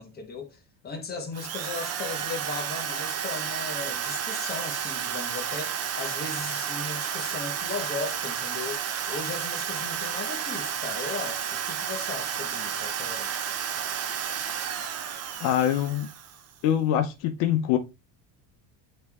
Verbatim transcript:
entendeu? Antes as músicas, eu acho que elas levavam mais para uma discussão, assim, digamos, até às vezes uma discussão filosófica, entendeu? Hoje as músicas não tem nada disso, cara, eu acho. O que que você acha sobre isso, Rafael? Ah, eu, eu acho que tem coisa